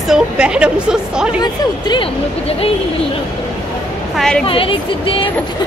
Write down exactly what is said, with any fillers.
So bad, I'm so sorry. कहाँ से उतरे हम लोग को जगह ही नहीं मिल रहा। फायर एग्जिट दे